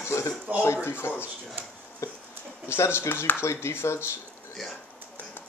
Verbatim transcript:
Play defense. Is that as good as you played defense? Yeah.